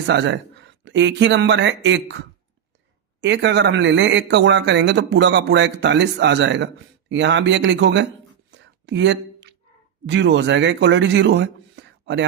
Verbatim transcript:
आ जाए। तो एक ही नंबर है एक, एक अगर हम ले लें, एक का गुणा करेंगे तो पूरा का पूरा इकतालीस आ जाएगा। यहाँ भी एक लिखोगे तो ये जीरो हो जाएगा, एक ऑलरेडी जीरो है।